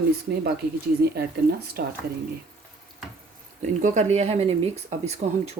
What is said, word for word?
हम इसमें बाकी की चीज़ें ऐड करना स्टार्ट करेंगे। तो इनको कर लिया है मैंने मिक्स। अब इसको हम